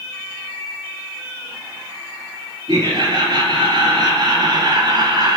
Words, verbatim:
Yeah.